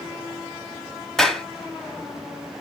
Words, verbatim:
(no speech)